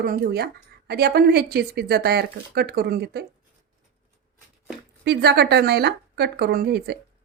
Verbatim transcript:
करून घेऊया. आधी आपण व्हेज चीज पिझ्झा तयार कट करून घेतोय. पिझ्झा कटरला कट करून घ्यायचं आहे.